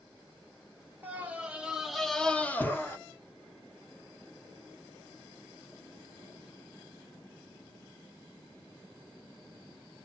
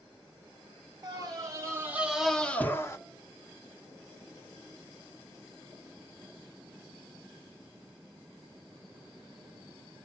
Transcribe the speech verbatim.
(no speech)